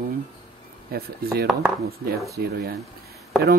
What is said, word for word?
F zero, mostly F zero yan. Pero